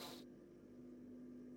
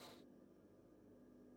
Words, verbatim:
(no speech)